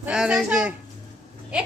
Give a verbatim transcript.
আর এই যে